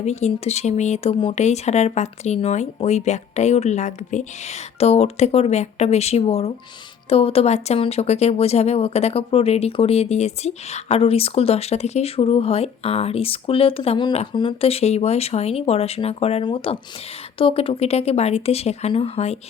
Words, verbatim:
কিন্তু সে মেয়ে তো মোটেই ছাড়ার পাত্রী নয়, ওই ব্যাগটাই ওর লাগবে। তো ওর থেকে ওর ব্যাগটা বেশি বড়। তো ও তো বাচ্চা মানুষ, ওকে বোঝাবে। ওকে দেখো পুরো রেডি করিয়ে দিয়েছি। আর ওর স্কুল দশটা থেকেই শুরু হয়, আর স্কুলেও তো তেমন এখনও তো সেই বয়স হয়নি পড়াশোনা করার মতো, তো ওকে টুকিটাকি বাড়িতে শেখানো হয়।